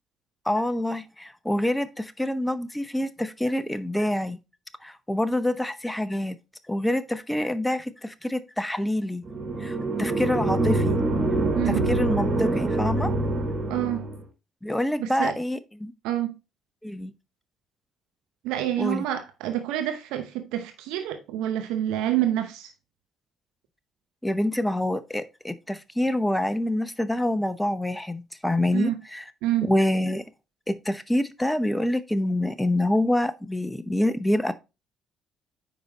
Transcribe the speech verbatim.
آه والله، وغير التفكير النقدي في التفكير الإبداعي، وبرضه ده تحتيه حاجات، وغير التفكير الإبداعي في التفكير التحليلي، التفكير العاطفي، التفكير إمم. المنطقي، فاهمة؟ آه. بيقول لك بس بقى إيه آه. قولي لي. لأ، يعني هُم قولي. ده كل ده في في التفكير والّا في ال علم النفس؟ يا بنتي ما هو أ التفكير وعلم النفس ده هو موضوع واحد، فاهماني؟ إمم، إمم. والتفكير ده بيقول لك إن إن هو بي بي بيبقى